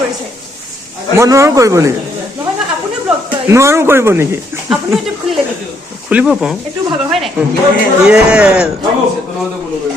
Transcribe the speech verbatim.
মই নোৱাৰো কৰিব নেকি? নোৱাৰো কৰিব নেকি? খুলিব পাওঁ।